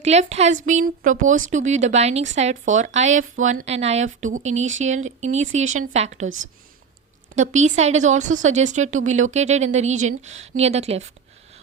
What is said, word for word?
Cleft has been proposed to be the binding site for I F one and I F two initial initiation factors. The P site is also suggested to be located in the region near the cleft.